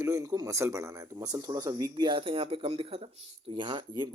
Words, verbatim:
Kilo इनको muscle बढ़ाना है। तो मसल थोड़ा सा वीक भी आया था, यहाँ पे कम दिखा था, तो यहाँ ये